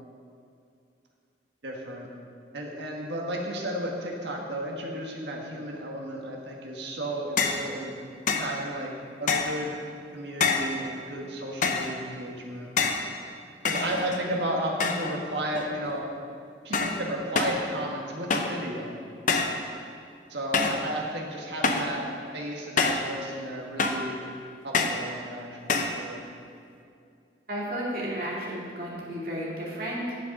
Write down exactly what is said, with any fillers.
different. And and but like you said with TikTok though, introducing that human element I think is so important to having like a good community, good social media engagement. 'Cause I, I think about how people reply, you know, people can reply to comments with the video. So I, I think just having that face and that voice in there really helps with the interaction. I feel like the interaction is going to be very different